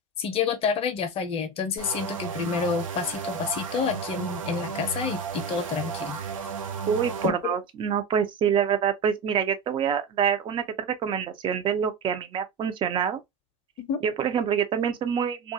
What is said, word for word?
Si llego tarde, ya fallé. Entonces siento que primero pasito a pasito aquí en, en la casa y, y todo tranquilo. Uy, por dos. No, pues sí, la verdad, pues mira, yo te voy a dar una que otra recomendación de lo que a mí me ha funcionado. Ujú. Yo, por ejemplo, yo también soy muy, muy